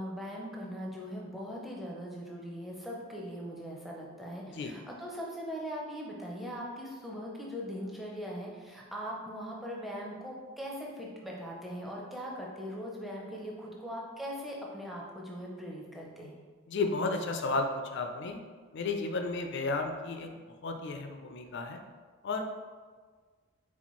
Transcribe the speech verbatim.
व्यायाम करना जो है बहुत ही ज़्यादा ज़रूरी है सबके लिए मुझे ऐसा लगता है। जी। अ, तो सबसे पहले आप ये बताइए आपकी सुबह की जो दिनचर्या है, आप वहाँ पर व्यायाम को कैसे फिट बैठाते हैं और क्या करते हैं? रोज़ व्यायाम के लिए खुद को आप कैसे अपने आप को जो है प्रेरित करते हैं? जी, बहुत अच्छा सवाल पूछा आपने। मेरे जीवन में व्यायाम की एक बहुत ही अहम भूमिका है और